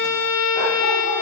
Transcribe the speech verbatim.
(no speech)